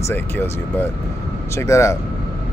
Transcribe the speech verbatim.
say it kills you, but check that out.